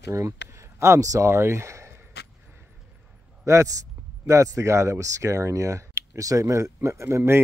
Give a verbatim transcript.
Room. I'm sorry. That's that's the guy that was scaring you. You say me, me, me